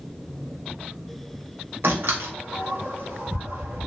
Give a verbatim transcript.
(no speech)